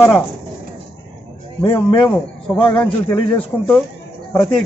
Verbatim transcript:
మేము మేము శుభాకాంక్షలు తెలియజేసుకుంటూ ప్రతి